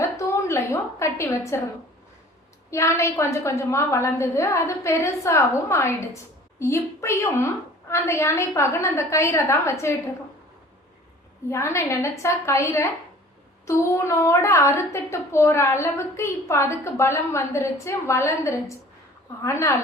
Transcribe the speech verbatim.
தூண்லையும் கட்டி வச்சிடணும். யானை கொஞ்சம் கொஞ்சமா வளர்ந்தது, அது பெருசாவும் ஆயிடுச்சு. இப்பயும் அந்த யானை பாகன் அந்த கயிறை தான் வச்சுக்கிட்டு இருக்கும். யானை நினைச்சா கயிறை தூணோட அறுத்துட்டு போற அளவுக்கு இப்ப அதுக்கு பலம் வந்துருச்சு, வளர்ந்துருச்சு. ஆனால்